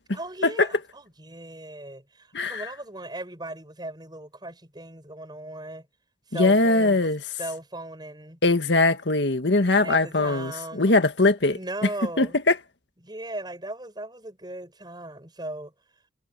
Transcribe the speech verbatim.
Oh yeah, oh yeah. You know, when I was one, everybody was having these little crushy things going on. Cell phone was Yes. cell phone and Exactly. We didn't have at the iPhones. time. We had to flip it. No. Yeah, like that was that was a good time. So